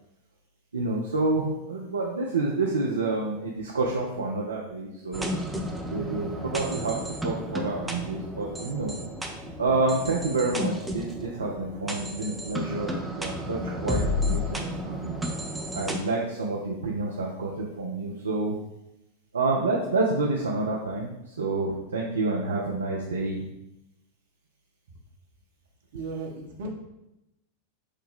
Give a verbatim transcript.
You know, so but this is this is um, a discussion for another day. So we'll probably have to talk further on this. But you know, uh, thank you very much. This this has been fun. It's been a pleasure. Uh, touch point. You know, I like some of the opinions I've gotten from you. So um, let's let's do this another time. So thank you and have a nice day. Yeah, it's been